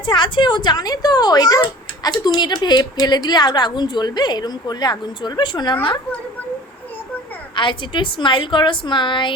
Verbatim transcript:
আচ্ছা আছে, ও জানে তো এটা। আচ্ছা তুমি এটা ফেলে দিলে আর আগুন জ্বলবে? এরকম করলে আগুন জ্বলবে সোনা মা? আচ্ছা একটু স্মাইল করো, স্মাইল।